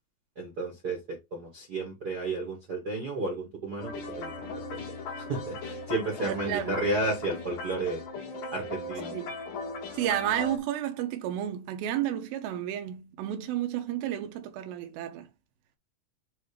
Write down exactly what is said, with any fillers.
Entonces es como siempre hay algún salteño o algún tucumano que toca guitarra. Siempre se arman Claro. guitarreadas hacia el folclore argentino. Sí. Sí, además es un hobby bastante común. Aquí en Andalucía también. A mucha, mucha gente le gusta tocar la guitarra.